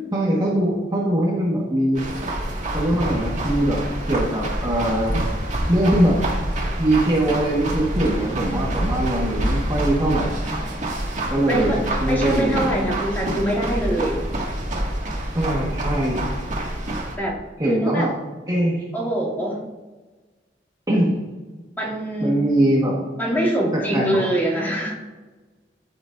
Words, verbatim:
ใช่ถ้าดูถ้าดูให้มันแบบมีเขาเรียกว่าอะไรนะมีแบบเกี่ยวกับเอ่อเรื่องที่แบบดีเทลอะไรนี่คือถึงผมว่าผมว่าเราไม่ค่อยเท่าไหร่ไม่ไม่ใช่ไม่เท่าไหร่นะแต่คือไม่ได้เลยใช่ใช่แบบเห็นแล้วแบบเออโอ้โหมันมันมีแบบมันไม่สมจริงเลยอะค่ะ